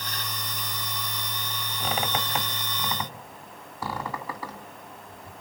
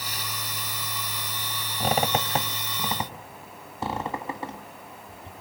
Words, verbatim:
(no speech)